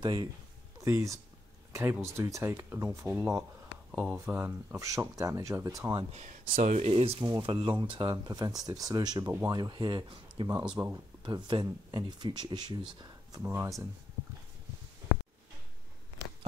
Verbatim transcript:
they these cables do take an awful lot of um, of shock damage over time, so it is more of a long-term preventative solution. But while you're here, you might as well prevent any future issues from arising.